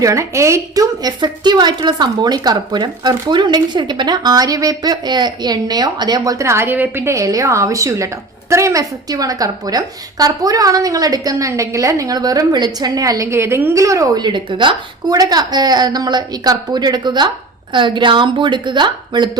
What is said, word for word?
ഏറ്റവും എഫക്റ്റീവ് ആയിട്ടുള്ള സംഭവമാണ് ഈ കർപ്പൂരം. കർപ്പൂരം ഉണ്ടെങ്കിൽ ശരിക്കും പറഞ്ഞാൽ ആര്യവേപ്പ് എണ്ണയോ അതേപോലെ തന്നെ ആര്യവേപ്പിന്റെ ഇലയോ ആവശ്യമില്ല കേട്ടോ. അത്രയും എഫക്റ്റീവ് ആണ് കർപ്പൂരം. കർപ്പൂരമാണ് നിങ്ങൾ എടുക്കുന്നുണ്ടെങ്കിൽ നിങ്ങൾ വെറും വെളിച്ചെണ്ണ അല്ലെങ്കിൽ ഏതെങ്കിലും ഒരു ഓയിൽ എടുക്കുക, കൂടെ നമ്മൾ ഈ കർപ്പൂരം എടുക്കുക, ഗ്രാമ്പൂ എടുക്കുക, വെളുത്തു